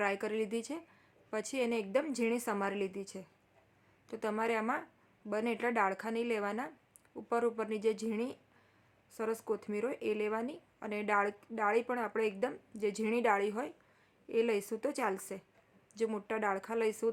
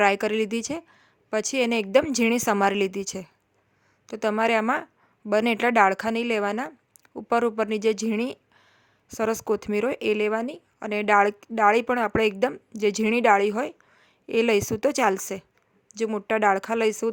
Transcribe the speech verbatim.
Fry કરી લીધી છે. પછી એને એકદમ ઝીણી સમારી લીધી છે. તો તમારે આમાં બને એટલા ડાળખા નહીં લેવાના. ઉપર ઉપરની જે ઝીણી સરસ કોથમીર હોય એ લેવાની, અને ડાળ ડાળી પણ આપણે એકદમ જે ઝીણી ડાળી હોય એ લઈશું તો ચાલશે. જો મોટા ડાળખા લઈશું